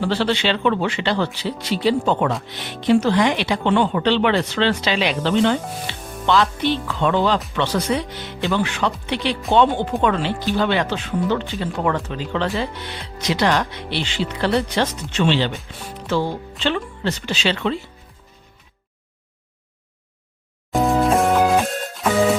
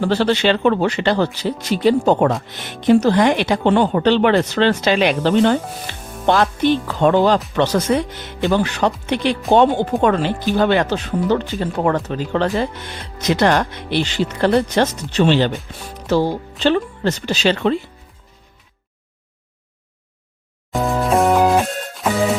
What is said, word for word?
আপনাদের সাথে শেয়ার করব সেটা হচ্ছে চিকেন পকোড়া। কিন্তু হ্যাঁ, এটা কোনো হোটেল বা রেস্টুরেন্ট স্টাইলে একদমই নয়, পাতি ঘরোয়া প্রসেসে এবং সব থেকে কম উপকরণে কিভাবে এত সুন্দর চিকেন পকোড়া তৈরি করা যায়, যেটা এই শীতকালে জাস্ট জমে যাবে। তো চলুন রেসিপিটা শেয়ার করি।